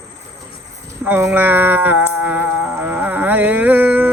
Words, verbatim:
ông là